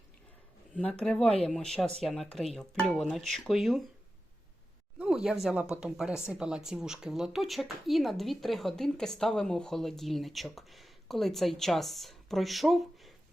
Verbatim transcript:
Накриваємо, зараз я накрию пленочкою. Ну, я взяла, потім пересипала ці вушки в лоточок і на дві-три годинки ставимо в холодильничок. Коли цей час пройшов,